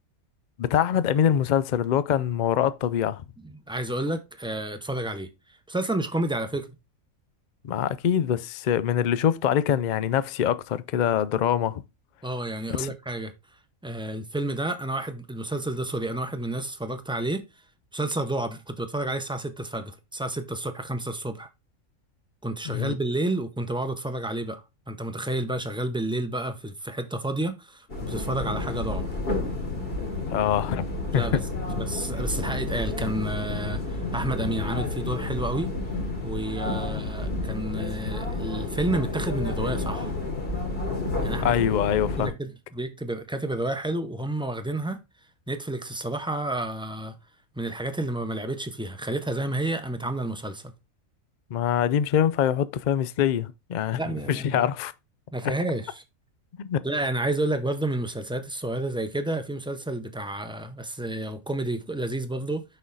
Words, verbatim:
بتاع احمد امين، المسلسل اللي هو كان ما وراء الطبيعة. عايز اقول لك آه، اتفرج عليه. مسلسل مش كوميدي على فكره. ما اكيد، بس من اللي شفته عليه كان يعني نفسي اكتر كده، دراما. اه يعني اقول بس لك حاجه. آه، الفيلم ده انا واحد، المسلسل ده سوري، انا واحد من الناس اتفرجت عليه. مسلسل رعب، كنت بتفرج عليه الساعه ستة الفجر، الساعه ستة الصبح، خمسة الصبح. كنت شغال مم. بالليل وكنت بقعد اتفرج عليه بقى. انت متخيل بقى شغال بالليل بقى في في حته فاضيه وبتتفرج على حاجه رعب. اه. لا بس بس بس الحق يتقال، كان آه، احمد امين عامل فيه دور حلو قوي. وكان الفيلم متاخد من الروايه صح. يعني احمد ايوه ايوه فاهم. كاتب بيكتب كاتب الروايه حلو وهم واخدينها. نتفليكس الصراحه آه، من الحاجات اللي ما ما لعبتش فيها، خليتها زي ما هي، قامت عامله المسلسل. ما دي مش هينفع يحطوا فيها مثلية لا يعني مش ما هيعرفوا. ما فيهاش. لا انا عايز اقول لك برضه من المسلسلات الصغيره زي كده، في مسلسل بتاع بس هو كوميدي لذيذ برضه.